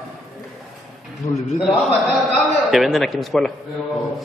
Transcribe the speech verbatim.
¿Te venden aquí en la escuela?